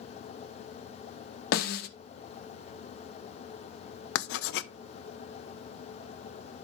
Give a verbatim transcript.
(no speech)